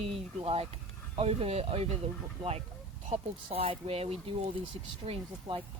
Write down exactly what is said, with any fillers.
like over over the like toppled side where we do all these extremes of like